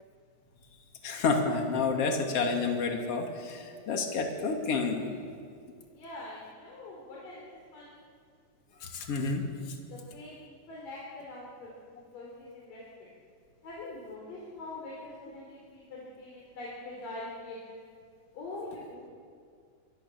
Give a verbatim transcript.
Now that's a challenge I'm ready for. Let's get cooking. Yeah, you know what else is fun? Mhm. The way people act around food food choices in restaurants. Have you noticed how waiters suddenly treat vegetarians like fragile creatures? Oh, you do.